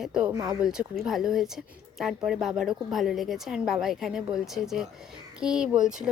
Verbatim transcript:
তো মা বলছে খুবই ভালো হয়েছে। তারপরে বাবারও খুব ভালো লেগেছে। অ্যান্ড বাবা এখানে বলছে যে কি বলছিল